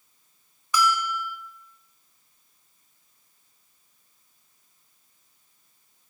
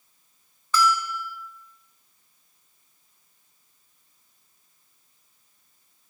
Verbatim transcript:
(no speech)